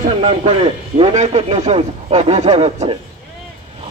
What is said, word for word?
নাম করে United Nations অগ্রসর হচ্ছে।